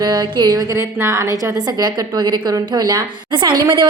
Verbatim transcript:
केळी वगैरे ना आणायच्या होत्या, सगळ्या कट वगैरे करून ठेवल्या. सांगलीमध्ये